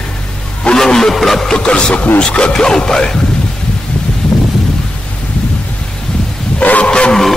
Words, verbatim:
पुनः मैं प्राप्त कर सकूं, इसका क्या उपाय। और तब